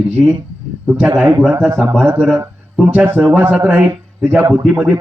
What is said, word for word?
तुमच्या गायी गुरांचा सांभाळ कर, तुमच्या सहवासात राहील, त्याच्या बुद्धीमध्ये